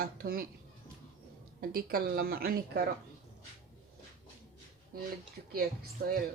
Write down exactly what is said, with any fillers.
tumi haddii kale lama cuni karo in la jukiyaa kastoo